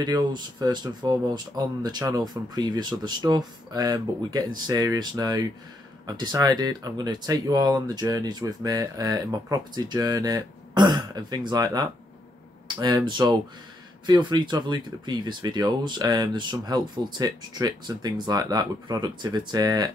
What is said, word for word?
videos first and foremost on the channel from previous other stuff, um, but we're getting serious now. I've decided I'm going to take you all on the journeys with me uh, in my property journey and things like that. Um, so feel free to have a look at the previous videos. Um, there's some helpful tips, tricks and things like that with productivity,